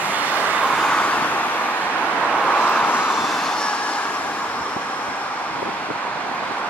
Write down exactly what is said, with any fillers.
(no speech)